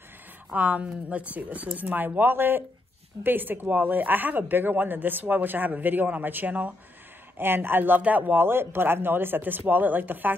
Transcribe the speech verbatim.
Um, let's see, this is my wallet, basic wallet. I have a bigger one than this one, which I have a video on on my channel. And I love that wallet, but I've noticed that this wallet, like the fact